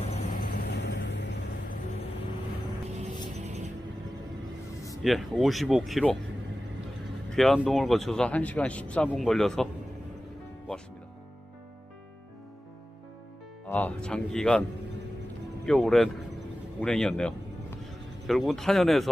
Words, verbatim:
예, 오십오 킬로미터 괴안동을 거쳐서 한 시간 십사 분 걸려서 왔습니다. 아, 장기간 꽤 오랜 운행이었네요. 결국은 탄현에서